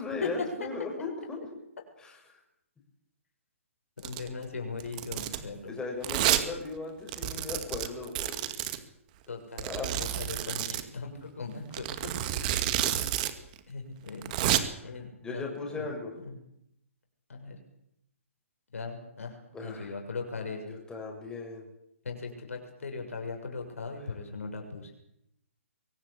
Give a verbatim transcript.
¿Dónde nació Murillo? O sea, ya me salió antes y no me acuerdo. Total, ah. Tampoco me acuerdo. Yo ya puse algo. A ver. Ya, ah, pues yo iba a colocar eso. Yo también. Pensé que la exterior la había colocado y por eso no la puse.